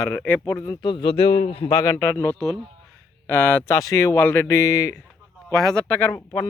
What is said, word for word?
আর এ পর্যন্ত যদিও বাগানটা নতুন, চাষি অলরেডি কয় হাজার টাকার পণ্য